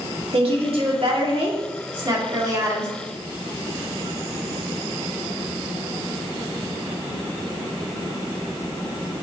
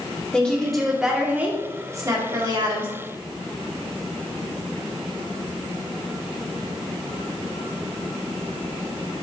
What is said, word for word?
Think you could do it better, hey? Snapped Curly Adams.